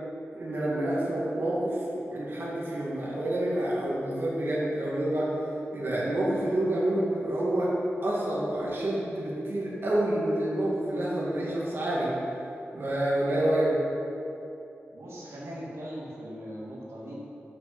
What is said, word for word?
ان لما يحصل موقف انتوا حد فيهم بقى، هو ده بيبقى، او النظام بجد لو بيوجع، بيبقى الموقف اللي وجع منه بيبقى هو اصعب واشد بكتير قوي من الموقف اللي حصل من اي شخص عادي. ما ولا ايه رايك؟ بص خلينا نتكلم في النقطة دي.